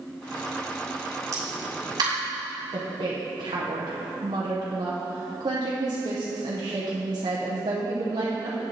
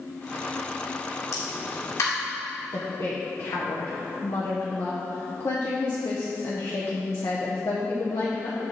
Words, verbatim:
The big coward, muttered Locke, clenching his fists and shaking his head as though he would like another